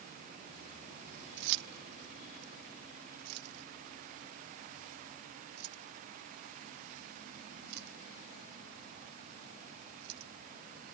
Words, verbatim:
(no speech)